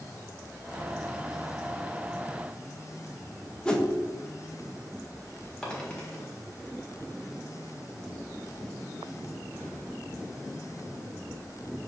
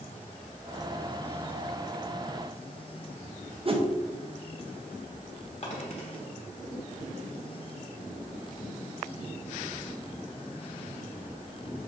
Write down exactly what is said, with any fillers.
(no speech)